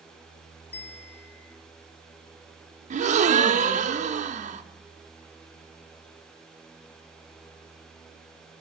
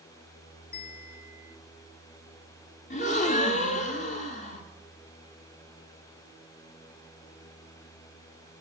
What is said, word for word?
(no speech)